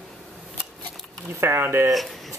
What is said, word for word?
You found it.